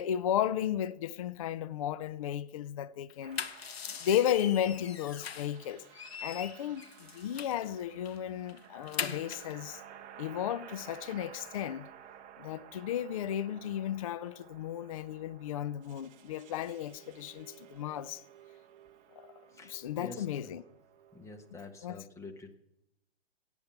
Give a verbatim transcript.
evolving with different kind of modern vehicles that they can they were inventing those vehicles. And I think we as the human uh, race has evolved to such an extent that today we are able to even travel to the moon and even beyond the moon. We are planning expeditions to the Mars. So that's Yes, amazing. yes, that's That's absolutely